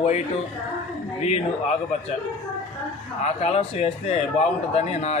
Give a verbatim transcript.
white green ఆకుపచ్చ ఆ colours వేస్తే బాగుంటుందని నా